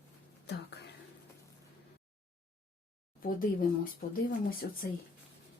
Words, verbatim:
Так. Подивимось, подивимось оцей